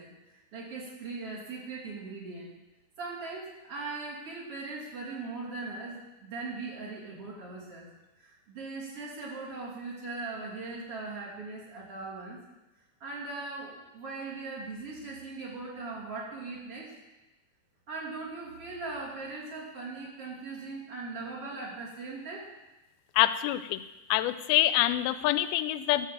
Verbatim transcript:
like a secret ingredient. Sometimes I feel parents worry more than us than we worry about ourselves. They stress about our future, our health, our happiness at all once. And uh, while we are busy stressing about uh, what to eat next, and don't you feel uh, parents are funny, confusing, and lovable at the same time? Absolutely. I would say, and the funny thing is that